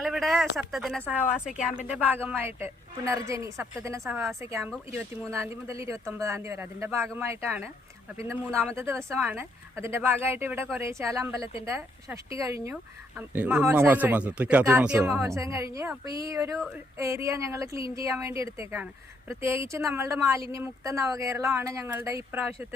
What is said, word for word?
ഞങ്ങളിവിടെ സപ്തദിന സഹവാസ ക്യാമ്പിന്റെ ഭാഗമായിട്ട് പുനർജനി സപ്തദിന സഹവാസ ക്യാമ്പും ഇരുപത്തിമൂന്നാം തീയതി മുതൽ ഇരുപത്തൊമ്പതാം തീയതി വരെ അതിൻ്റെ ഭാഗമായിട്ടാണ്. അപ്പം ഇന്ന് മൂന്നാമത്തെ ദിവസമാണ്. അതിൻ്റെ ഭാഗമായിട്ട് ഇവിടെ കൊരേച്ചാല അമ്പലത്തിൻ്റെ ഷഷ്ടി കഴിഞ്ഞു, മഹോത്സവം കാർത്തിക മഹോത്സവം കഴിഞ്ഞ്. അപ്പോൾ ഈ ഒരു ഏരിയ ഞങ്ങൾ ക്ലീൻ ചെയ്യാൻ വേണ്ടി എടുത്തേക്കാണ്. പ്രത്യേകിച്ച് നമ്മളുടെ മാലിന്യമുക്ത നവകേരളമാണ് ഞങ്ങളുടെ ഇപ്രാവശ്യത്തെ